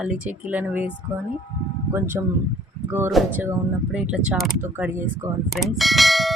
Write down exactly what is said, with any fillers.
పల్లి చెక్కీలను వేసుకొని కొంచెం గోరువెచ్చగా ఉన్నప్పుడే ఇట్లా చాకుతో కట్ చేసుకోవాలి ఫ్రెండ్స్.